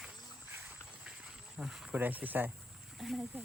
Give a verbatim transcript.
ผู้ใดสิใส่